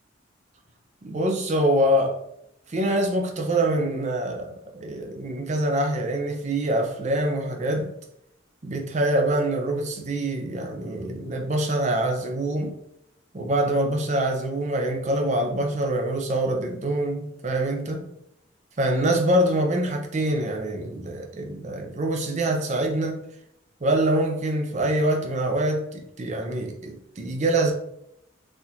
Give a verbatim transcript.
بص، هو في ناس ممكن تاخدها من من كذا ناحية، لأن في أفلام وحاجات بيتهيأ بقى إن الروبوتس دي يعني إن البشر هيعذبوهم، وبعد ما البشر يعذبوهم هينقلبوا على البشر ويعملوا ثورة ضدهم، فاهم أنت؟ فالناس برضو ما بين حاجتين، يعني ال- ال- الروبوتس دي هتساعدنا، ولا ممكن في أي وقت من الأوقات ت- يعني يجي لها